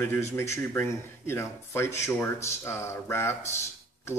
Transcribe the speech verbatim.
Do is make sure you bring, you know, fight shorts, uh, wraps,